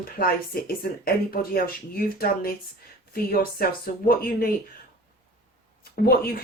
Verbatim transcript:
place. It isn't anybody else. You've done this for yourself. So what you need, what you